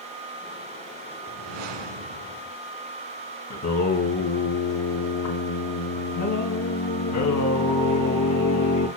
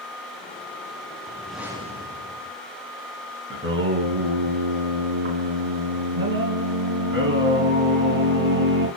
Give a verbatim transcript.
Hello. Hello. Hello.